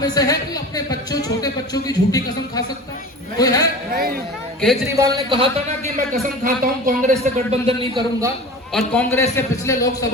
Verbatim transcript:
से है कि अपने बच्चों छोटे बच्चों की झूठी कसम खा सकता है? कोई है? नहीं। केजरीवाल ने कहा था ना कि मैं कसम खाता हूं कांग्रेस से गठबंधन नहीं करूंगा, और कांग्रेस से पिछले लोकसभा